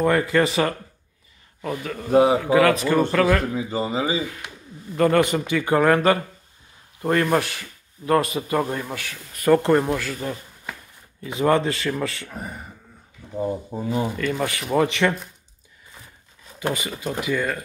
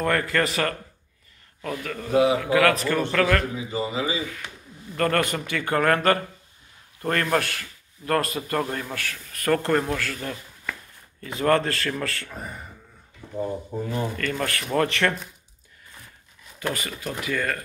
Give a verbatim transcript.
Ovo je kesa od gradske uprave. Ste mi doneli. Doneo sam ti kalendar. Tu imaš dosta toga, imaš sokove, možeš da izvadiš, imaš imaš voće. To ti je